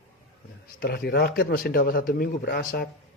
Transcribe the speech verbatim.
Setelah dirakit mesin dapat satu minggu berasap.